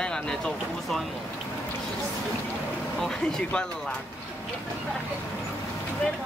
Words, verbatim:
人哋做苦水喎，好閪骨爛。